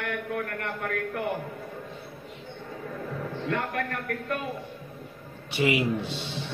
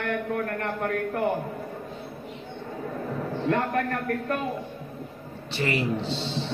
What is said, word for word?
ko na naparito. Laban na pito. Change.